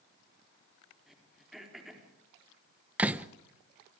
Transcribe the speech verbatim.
(no speech)